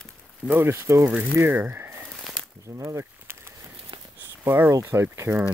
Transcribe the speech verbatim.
noticed over here there's another spiral type cairn.